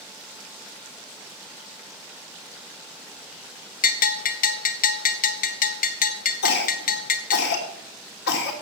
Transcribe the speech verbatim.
(no speech)